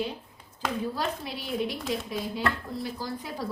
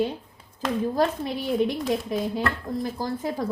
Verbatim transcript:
जो व्यूवर्स मेरी ये रीडिंग देख रहे हैं उनमें कौन से भगवान